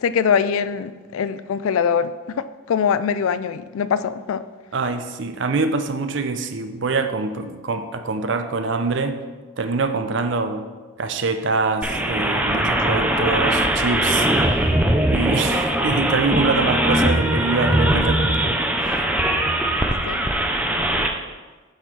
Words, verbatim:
se quedó ahí en el congelador como medio año y no pasó. Ay, sí. A mí me pasa mucho que si voy a, comp- com- a comprar con hambre, termino comprando galletas, eh, chocolates, chips, y, y termino comprando más cosas que me iba a